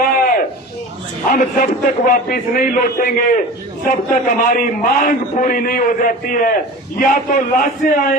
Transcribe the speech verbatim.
हम जब तक वापिस नहीं लौटेंगे, जब तक हमारी मांग पूरी नहीं हो जाती है, या तो लाशें आए